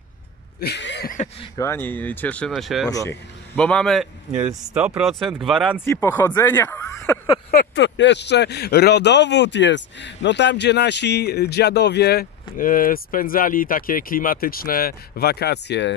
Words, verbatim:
Kochani, cieszymy się, bo, bo mamy sto procent gwarancji pochodzenia. Tu jeszcze rodowód jest. No tam, gdzie nasi dziadowie spędzali takie klimatyczne wakacje.